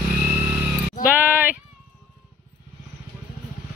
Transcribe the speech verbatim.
Bye.